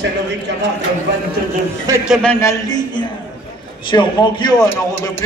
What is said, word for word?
C'est le Ricard, vingt-deux, faites main en ligne sur mon guillaume, on de plus.